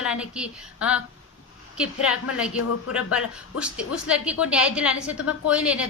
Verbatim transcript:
बनाने की आ, के फिराक में लगे हो पूरा बल उस उस लड़की को न्याय दिलाने से तुम्हें कोई लेने